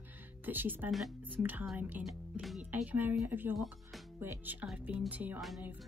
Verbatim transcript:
that she spent some time in the Acomb area of York, which I've been to. I know